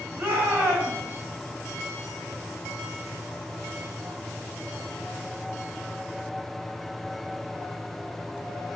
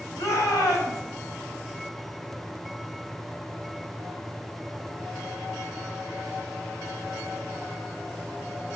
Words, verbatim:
(no speech)